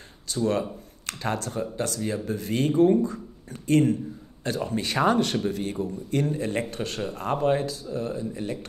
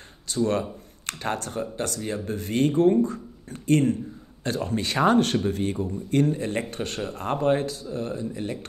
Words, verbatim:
zur Tatsache, dass wir Bewegung in, also auch mechanische Bewegung in elektrische Arbeit, in elektrische